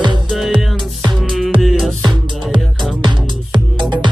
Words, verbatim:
dayansın diyorsun da yakamıyorsun.